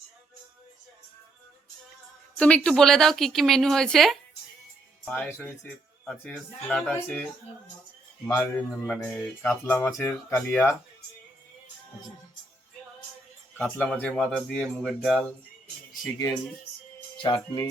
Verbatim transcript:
তুমি একটু বলে দাও কি কি মেনু হয়েছে। পায়েস হয়েছে, আছে স্যালাড আছে, মানে কাতলা মাছের কালিয়া, কাতলা মাছের মাথা দিয়ে মুগের ডাল, চিকেন, চাটনি।